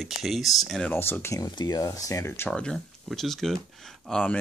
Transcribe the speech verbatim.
the case, and it also came with the uh, standard charger, which is good. Um,